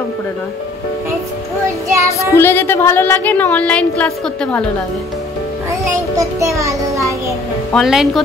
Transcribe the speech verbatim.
করে না স্কুলে যেতে ভালো লাগে না অনলাইন ক্লাস করতে ভালো লাগে? অনলাইন করতে ভালো লাগে না। অনলাইন